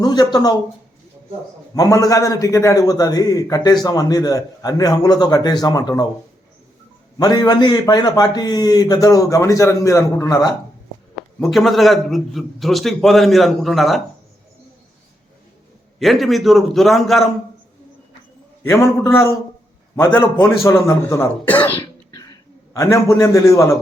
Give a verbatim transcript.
నువ్వు చెప్తున్నావు మమ్మల్ని కాదని టికెట్ ఆడిపోతుంది, కట్టేస్తాం, అన్ని అన్ని హంగులతో కట్టేస్తాం అంటున్నావు. మరి ఇవన్నీ పైన పార్టీ పెద్దలు గమనించారని మీరు అనుకుంటున్నారా? ముఖ్యమంత్రి గారి దృష్టికి పోదని మీరు అనుకుంటున్నారా? ఏంటి మీ దుర దురహంకారం? ఏమనుకుంటున్నారు? మధ్యలో పోలీసు వాళ్ళని నలుపుతున్నారు. అన్యం పుణ్యం తెలియదు వాళ్ళకు.